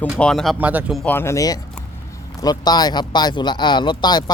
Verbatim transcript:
ชุมพรนะครับมาจากชุมพรคันนี้รถใต้ครับป้ายสุราอ่ารถใต้